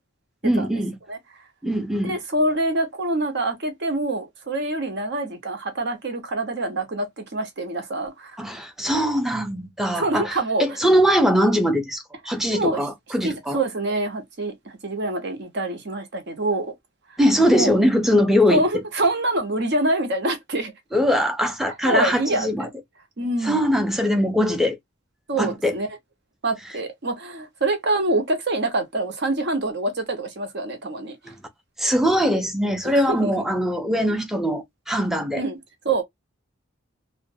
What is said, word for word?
てたんですよね。うんうん、でそれがコロナが明けてもそれより長い時間働ける体ではなくなってきまして、皆さん。あ、そうなんだ。なんかもうえその前は何時までですか？はちじとかくじとか？そうですね、はちじぐらいまでいたりしましたけど、ね、そうですよね、普通の美容院って。そんなの無理じゃないみたいになって。うわ、朝からはちじまで。うん、そうなんだ。それでもうごじでパッて。そうですね。待って、もうそれかもうお客さんいなかったらもうさんじはんとかで終わっちゃったりとかしますからね、たまに。すごいですね。それはもうあの上の人の判断で。うん、そう。